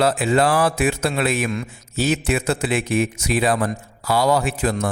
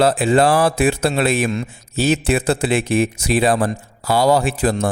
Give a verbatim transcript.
എല്ലാ തീർത്ഥങ്ങളെയും ഈ തീർത്ഥത്തിലേക്ക് ശ്രീരാമൻ ആവാഹിച്ചുവെന്ന്